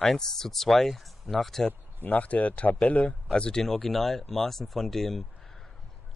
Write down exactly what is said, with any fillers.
eins zu zwei nach der, nach der Tabelle, also den Originalmaßen von dem